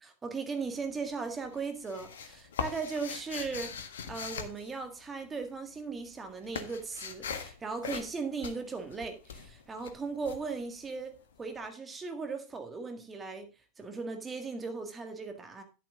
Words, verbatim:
我可以跟你先介绍一下规则，大概就是，呃，我们要猜对方心里想的那一个词，然后可以限定一个种类，然后通过问一些回答是是或者否的问题来，怎么说呢，接近最后猜的这个答案。